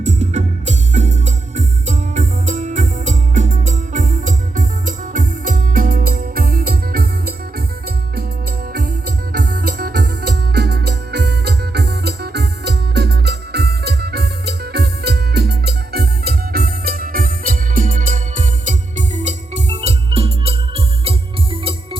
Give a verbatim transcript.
(no speech)